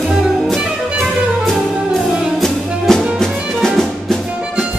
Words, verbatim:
(no speech)